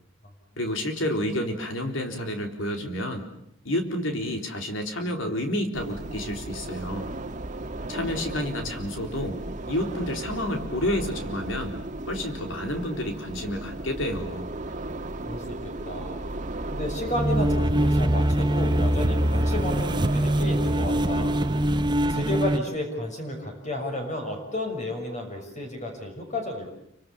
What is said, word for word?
그리고 실제로 의견이 반영된 사례를 보여주면 이웃분들이 자신의 참여가 의미 있다고 느끼실 수 있어요. 참여 시간이나 장소도 이웃분들 상황을 고려해서 정하면 훨씬 더 많은 분들이 관심을 갖게 돼요. 그럴 수 있겠다. 근데 시간이나 장소를 잘 맞춰도 여전히 눈치보는 분들이 있는 것 같아. 세계관 이슈에 관심을 갖게 하려면 어떤 내용이나 메시지가 제일 효과적일까?